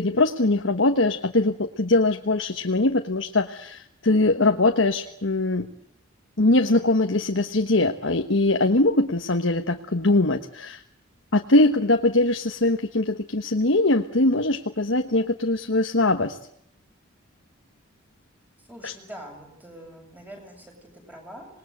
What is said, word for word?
не просто у них работаешь, а ты, выпол- ты делаешь больше, чем они, потому что ты работаешь м, не в знакомой для себя среде, а- и они могут на самом деле так думать. А ты, когда поделишься своим каким-то таким сомнением, ты можешь показать некоторую свою слабость. Слушай, да, вот, наверное, все-таки ты права.